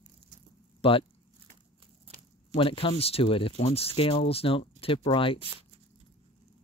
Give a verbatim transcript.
But when it comes to it, if one scales don't tip right,